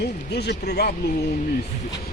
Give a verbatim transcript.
В дуже привабливому місці.